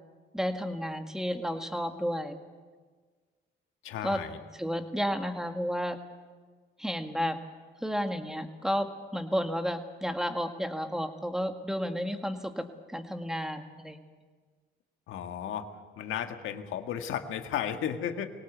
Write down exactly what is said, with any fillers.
ได้ทำงานที่เราชอบด้วย ใชก็่ ถือว่ายากนะคะ เพราะว่าเห็นแบบเพื่อน อย่างเงี้ย ก็เหมือนบ่นว่าแบบอยากลาออก อยากลาออก เขาก็ดูเหมือนไม่มีความสุขกับการทำงาน อะไรอย่างงี้ อ๋อ มันน่าจะเป็นเพราะบริษัทในไทย